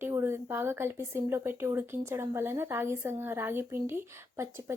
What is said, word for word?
పెట్టి ఉడి బాగా కలిపి సిమ్లో పెట్టి ఉడికించడం వలన రాగి రాగి పిండి పచ్చి